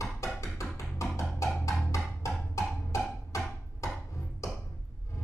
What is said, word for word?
(no speech)